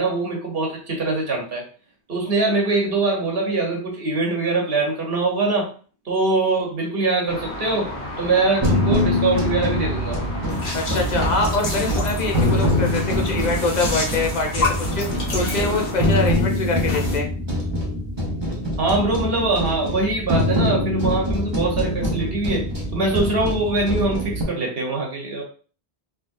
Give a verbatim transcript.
वो मेरे को बहुत अच्छी तरह से जानता है। तो उसने यार मेरे को एक दो बार बोला भी अगर कुछ इवेंट वगैरह प्लान करना होगा ना तो बिल्कुल यार कर सकते हो, तो मैं यार तुमको डिस्काउंट वगैरह भी दे दूंगा। अच्छा अच्छा हाँ, और मैंने सुना भी है कि वो लोग जैसे कुछ इवेंट होता है बर्थडे पार्टी ऐसा कुछ सोचते हैं, वो स्पेशल अरेंजमेंट्स भी करके देते हैं। हाँ ब्रो मतलब हाँ वही बात है ना, फिर वहाँ पे मतलब बहुत सारे फैसिलिटी भी है, तो मैं सोच रहा हूँ वो वेन्यू हम फिक्स कर लेते हैं वहाँ के लिए।